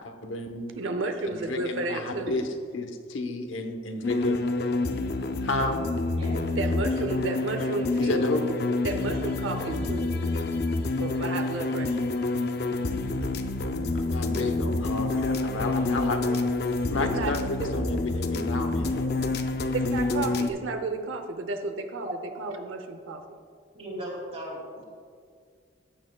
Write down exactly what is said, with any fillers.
You know, mushrooms are good for that too. This, this tea and, and drinking. How? That mushroom, that mushroom, that, that mushroom coffee is good for high blood pressure. I'm not big on coffee. I don't know how my stuff is something we didn't allow me. It's not coffee. It's not really coffee, but that's what they call it. They call it mushroom coffee. You know, um,